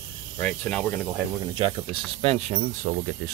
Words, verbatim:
right? So now we're going to go ahead and we're going to jack up the suspension. So we'll get this